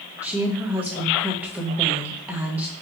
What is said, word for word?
She and her husband crept from bed and